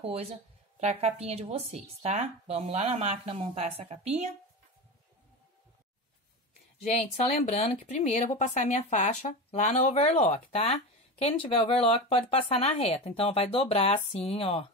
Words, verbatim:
coisa para a capinha de vocês, tá? Vamos lá na máquina montar essa capinha. Gente, só lembrando que primeiro eu vou passar a minha faixa lá no overlock, tá? Quem não tiver overlock pode passar na reta. Então, vai dobrar assim, ó,